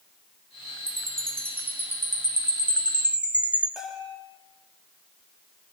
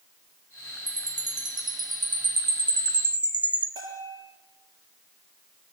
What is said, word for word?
(no speech)